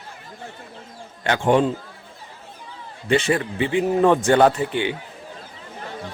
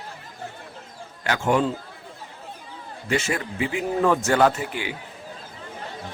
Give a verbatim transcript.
এখন দেশের বিভিন্ন জেলা থেকে